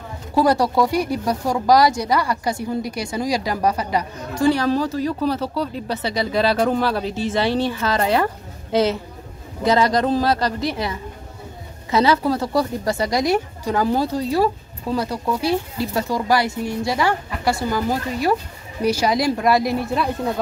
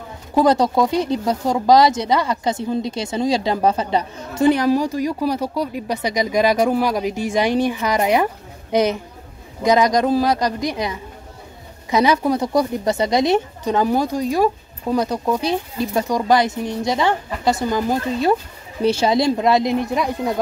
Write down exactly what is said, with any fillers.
kuma tokkoo fi dhibba torbaa jedha akkasi hundi keessanuu yaddaan baafadha tuni ammoo tuyyuu kuma tokkoo fi dhibba sagal garaagarummaa qabdi diizaayinii haaraya eh garaagarummaa qabdi eh kanaaf kuma tokkoo fi dhibba sagal tun ammoo tuyyuu kuma tokkoo fi dhibba torbaa isiniin jedha akkasuma ammoo tuyyuu meeshaaleen biraallee ni jira isin